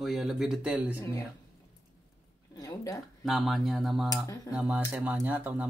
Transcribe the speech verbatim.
Oh ya, lebih detail di sini ya. Ya udah. Namanya, nama uh-huh. nama S M A-nya atau nama